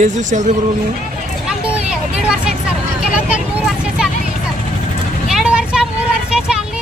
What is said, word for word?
ಎಷ್ಟು ಸ್ಯಾಲರಿ ಬರ್ಬೋದು ನೀವು? ನಮ್ದು ಎರಡು ವರ್ಷ ಸರ್, ಕೆಲವೊಂದು ಮೂರು ವರ್ಷ ಸ್ಯಾಲರಿ ಸರ್. ಎರಡು ವರ್ಷ ಮೂರು ವರ್ಷ ಸ್ಯಾಲರಿ